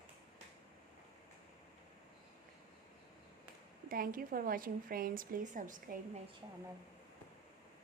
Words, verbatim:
Thank you for watching friends. Please subscribe my channel.